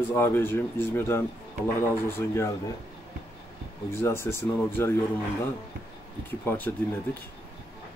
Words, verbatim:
Abicim İzmir'den Allah razı olsun geldi. O güzel sesinden, o güzel yorumundan iki parça dinledik.